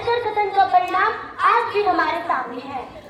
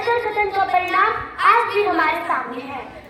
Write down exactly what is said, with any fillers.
जो सतन को परिणाम आज भी हमारे सामने है।